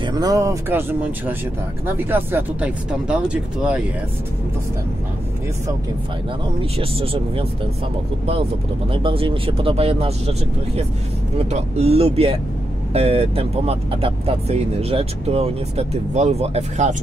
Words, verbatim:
No w każdym bądź razie tak, nawigacja tutaj w standardzie, która jest dostępna, jest całkiem fajna. No mi się szczerze mówiąc ten samochód bardzo podoba. Najbardziej mi się podoba jedna z rzeczy, których jest, no to lubię e, tempomat adaptacyjny, rzecz, którą niestety Volvo F H